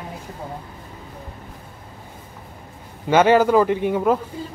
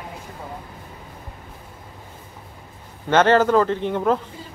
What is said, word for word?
நிறைய இடத்துல ஓட்டிருக்கீங்க ப்ரோ?